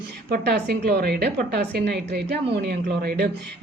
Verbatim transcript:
potassium chloride, potassium nitrate, ammonium chloride